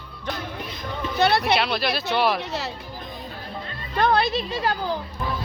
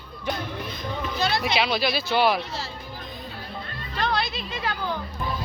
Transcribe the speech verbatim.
চলো কেন চল চল ওই দিক দিয়ে যাবো।